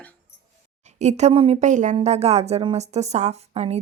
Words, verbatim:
इथं मग मी पहिल्यांदा गाजर मस्त साफ आणि